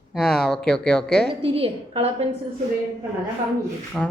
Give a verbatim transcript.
ആ okay okay okay colour pencils